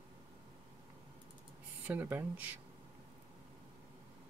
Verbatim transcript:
Centre bench.